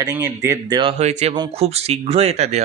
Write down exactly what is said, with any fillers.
ring এর date দেওয়া হয়েছে এবং খুব শীঘ্রই এটা দেওয়া